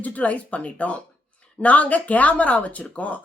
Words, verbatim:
Digitalise பண்ணிட்டோம். நாங்க camera வச்சிருக்கோம்.